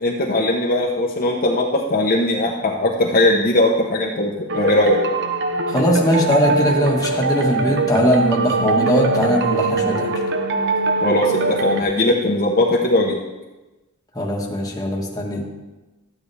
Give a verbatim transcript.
انت تعلمني بقى، خش انا وانت المطبخ، تعلمني أح- اكتر حاجه جديده واكتر حاجه انت بتحبها، ايه رايك؟ خلاص ماشي، تعالى كده كده مفيش حد هنا في البيت، تعالى المطبخ موجود اهوت، تعالى نعمل احنا شوية أكل. خلاص اتفقنا، هجيلك نظبطها كده واجي. خلاص ماشي، يلا مستني.